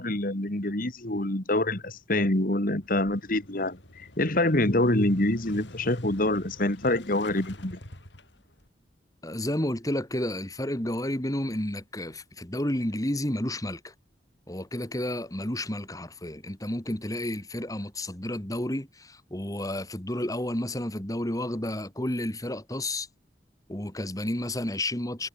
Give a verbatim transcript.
ال- الإنجليزي والدوري الأسباني، وقلنا أنت مدريدي يعني. إيه الفرق بين الدوري الإنجليزي اللي أنت شايفه والدوري الأسباني، الفرق الجوهري بينهم يعني؟ زي ما قلت لك كده، الفرق الجوهري بينهم انك في الدوري الانجليزي ملوش ملكه. هو كده كده ملوش ملكه حرفيا. انت ممكن تلاقي الفرقه متصدره الدوري، وفي الدور الاول مثلا في الدوري واخده كل الفرق طص، وكسبانين مثلا عشرين ماتش